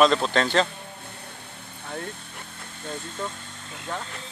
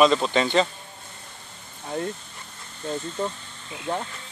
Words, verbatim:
Más de potencia. Ahí, pedacito, ya.